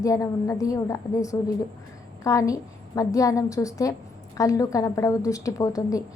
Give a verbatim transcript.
మధ్యాహ్నం ఉన్నది కూడా అదే సూర్యుడు. కానీ మధ్యాహ్నం చూస్తే కళ్ళు కనపడవు, దృష్టి పోతుంది.